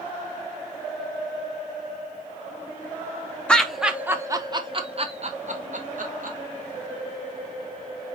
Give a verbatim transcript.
(no speech)